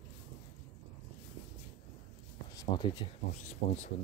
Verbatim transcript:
Смотрите, можете вспомнить свой